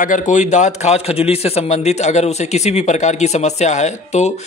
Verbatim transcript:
अगर कोई दांत खाज खजुली से संबंधित अगर उसे किसी भी प्रकार की समस्या है तो